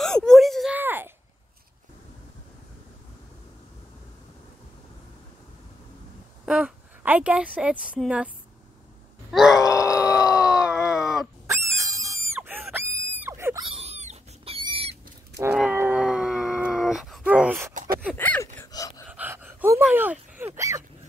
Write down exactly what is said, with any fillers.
What is that? Oh, I guess it's nothing. Oh my god!